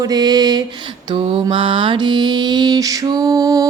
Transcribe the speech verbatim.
তোমারি সু